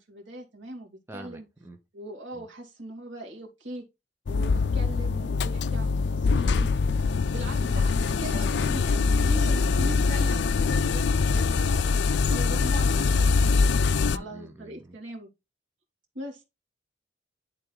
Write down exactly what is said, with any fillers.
في البداية تمام وبيتكلّم فاهمِك، إمم، وآه إمم. وحاسس إن هو بقى إيه أوكي، وبيتكلّم وبيحكي عن تفاصيل، بالعكس ده إحنا كده على إمم، إمم، طريقة إمم. كلامه، بس.